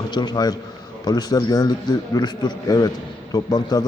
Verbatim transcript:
Hayır. Polisler genellikle dürüsttür. Evet. Toplantılarda